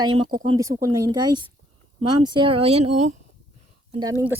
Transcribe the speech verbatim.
tayong makukuha ang bisukol ngayon guys. Ma'am, sir, o yan o. Ang daming